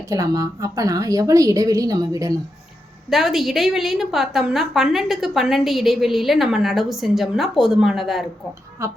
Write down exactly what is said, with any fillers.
வைக்கலாமா? அப்பனா எவ்வளவு இடைவெளி நம்ம விடணும்? அதாவது இடைவெளின்னு பார்த்தோம்னா பன்னெண்டுக்கு பன்னெண்டு இடைவெளியில் நம்ம நடவு செஞ்சோம்னா போதுமானதாக இருக்கும்.